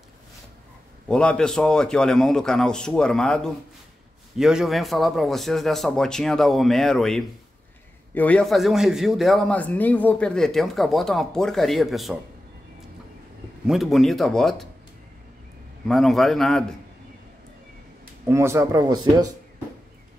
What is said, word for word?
Olá pessoal, aqui é o Alemão do canal Sul Armado e hoje eu venho falar para vocês dessa botinha da Homero aí. Eu ia fazer um review dela, mas nem vou perder tempo porque a bota é uma porcaria, pessoal. Muito bonita a bota, mas não vale nada. Vou mostrar para vocês